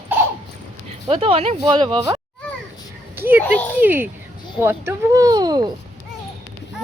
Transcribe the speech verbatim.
ও তো অনেক বড় বাবা। কি এটা কি? কত ভূত!